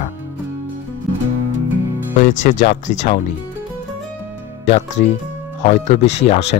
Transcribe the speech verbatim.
রয়েছে যাত্রী ছাউনি। যাত্রী হয়তো বেশি আসে